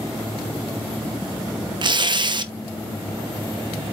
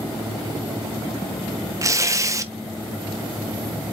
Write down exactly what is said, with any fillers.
(no speech)